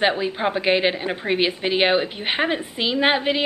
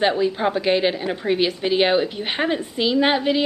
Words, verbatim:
that we propagated in a previous video. If you haven't seen that video,